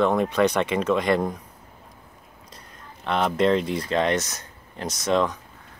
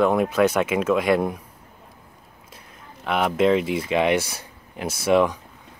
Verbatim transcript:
The only place I can go ahead and uh, bury these guys, and so